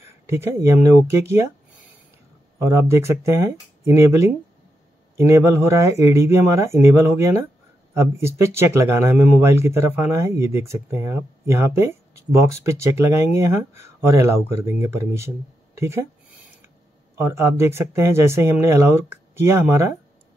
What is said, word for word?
ठीक है, ये हमने ओके किया और आप देख सकते हैं इनेबलिंग इनेबल हो रहा है, एडीबी हमारा इनेबल हो गया ना। अब इस पे चेक लगाना है, हमें मोबाइल की तरफ आना है, ये देख सकते हैं आप, यहाँ पे बॉक्स पे चेक लगाएंगे यहाँ और अलाउ कर देंगे परमिशन। ठीक है, और आप देख सकते हैं जैसे ही हमने अलाउ किया हमारा